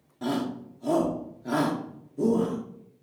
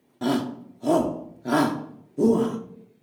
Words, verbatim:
(no speech)